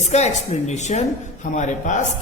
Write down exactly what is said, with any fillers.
इसका एक्सप्लेनेशन हमारे पास